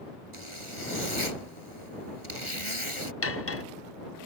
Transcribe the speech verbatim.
(no speech)